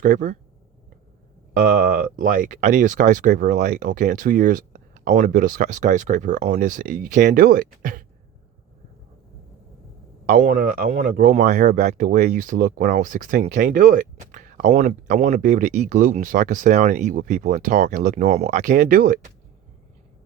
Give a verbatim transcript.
skyscraper. Uh, like I need a skyscraper. Like, okay, in two years, I want to build a sky- skyscraper on this. You can't do it. I wanna, I wanna grow my hair back the way it used to look when I was sixteen. Can't do it. I wanna, I wanna be able to eat gluten so I can sit down and eat with people and talk and look normal. I can't do it.